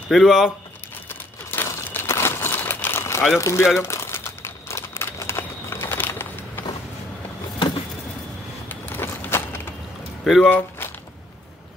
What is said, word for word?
पीलू आओ, आ जाओ, तुम भी आ जाओ। पीलू आओ।